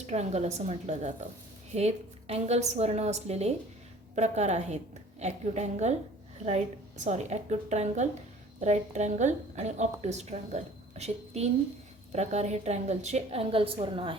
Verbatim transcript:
Triangle असं म्हटलं जातं. हे अँगल्सवर्ण असलेले प्रकार आहेत acute angle, right sorry acute triangle, right triangle आणि ऑब्ट्यूज ट्रायंगल असे तीन प्रकार हे ट्रायंगलचे अँगल्सवर्ण आहेत.